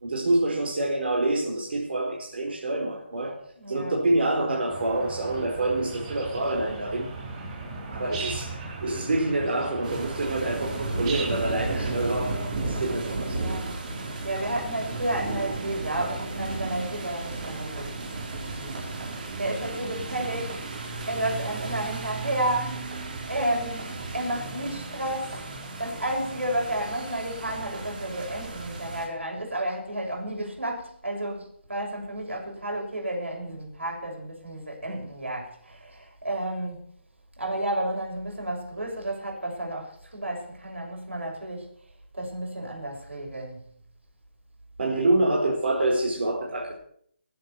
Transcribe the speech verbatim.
Und das muss man schon sehr genau lesen und das geht vor allem extrem schnell manchmal. So, ja. Da bin ich auch noch an Erfahrung sagen, wir fallen uns da viel Erfahrung rein. Aber es ist, es ist wirklich nicht einfach und da musst du halt einfach kontrollieren und dann alleine schnell machen. Das geht nicht immer so. Ja, wir hatten halt früher einen halt Leser und dann seine Leser nicht mehr. Der ist halt so gefällig, er läuft einem immer hinterher, ähm, er macht nicht Stress. Das Einzige, was er manchmal getan hat, ist, dass er so Enten hinterhergerannt ist, aber er hat die halt auch nie geschnappt. Also war es dann für mich auch total okay, wenn er in diesem Park da so ein bisschen diese Enten jagt. Ähm, aber ja, wenn man dann so ein bisschen was Größeres hat, was dann auch zubeißen kann, dann muss man natürlich das ein bisschen anders regeln. Die Luna hat den Vorteil, sie ist überhaupt nicht aggressiv.